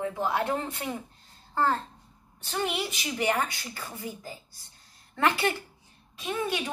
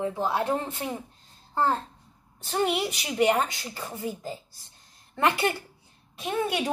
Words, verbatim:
but I don't think, like, some YouTubers actually covered this. Mecha King Ghidorah